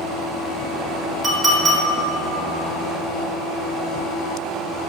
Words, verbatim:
(no speech)